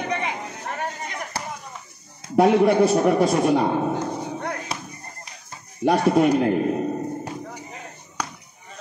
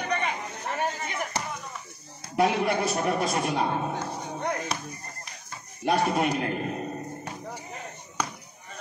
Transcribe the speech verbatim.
बालीगुडाको सटरको सूचना लास्ट दुई मिनट